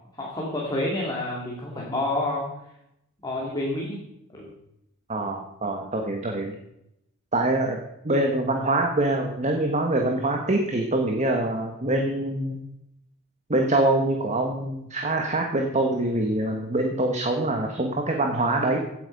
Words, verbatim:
Họ không có thuế nên là mình không phải bo bo như bên Mỹ. Ừ. Ờ, ờ, tôi hiểu tôi hiểu. Tại ờ, bên văn hóa bên, nếu như nói về văn hóa tiếp thì tôi nghĩ ờ, bên bên châu Âu như của ông khá khác bên tôi, vì ờ, bên tôi sống là không có cái văn hóa đấy.